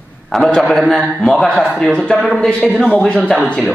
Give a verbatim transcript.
আমরা চট্টগ্রামে মগা শাস্ত্রীয় ওষুধ, চট্টগ্রাম দিয়ে সেদিনও মগিশন চালু ছিল।